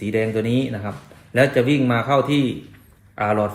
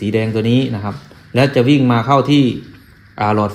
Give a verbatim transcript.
สีแดงตัวนี้นะครับแล้วจะวิ่งมาเข้าที่หลอด